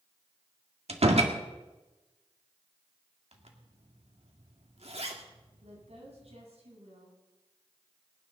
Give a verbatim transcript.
Let those jest who will.